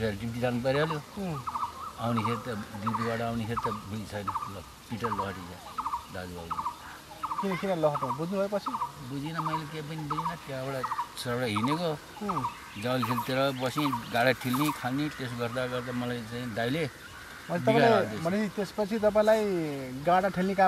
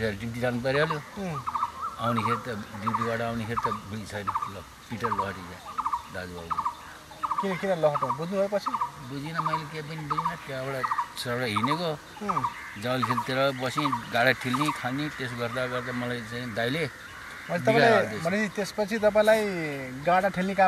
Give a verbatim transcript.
ड्युटीजानु परिहाल्यो आउनेखेरि त ड्युटीबाट आउनेखेरि त बुझी छैन ल पिटर लहटी जा दाजुबाबु किन किन लहट बुझ्नु भएपछि बुझिनँ मैले केही पनि बुझिनँ त्यहाँबाट सबै हिँडेको जाउल खेलतिर बसेँ गाडा ठिल्ने खाने त्यसो गर्दा गर्दा मलाई चाहिँ दाइले त्यसपछि तपाईँलाई गाडा ठेल्ने